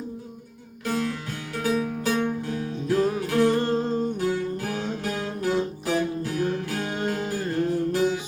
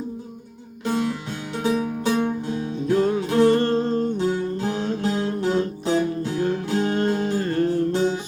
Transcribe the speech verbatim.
Yorgunum ağlamaktan göremez.